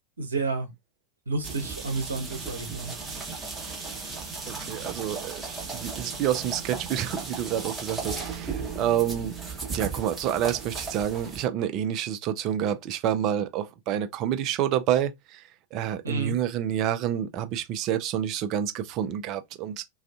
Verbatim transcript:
sehr lustig, amüsant ist, sag ich mal. Okay, also es ist wie aus dem Sketch, wie du, wie du gerade auch gesagt hast. Ähm, ja, guck mal, zuallererst möchte ich sagen, ich habe eine ähnliche Situation gehabt. Ich war mal auf, bei einer Comedy-Show dabei. Äh, in Mhm. jüngeren Jahren habe ich mich selbst noch nicht so ganz gefunden gehabt und